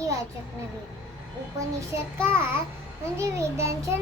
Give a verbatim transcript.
वाचक नव्हे. उपनिषदकाळ म्हणजे वेदांच्या